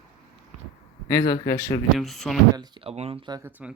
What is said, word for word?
Neyse arkadaşlar, videomuzun sonuna geldik. Abone olmayı, like atmayı